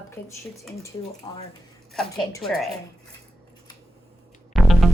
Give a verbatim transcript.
cupcake shoots into our cupcake tray. tray.